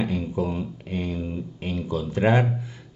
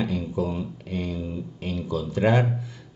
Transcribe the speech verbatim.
en, en encontrar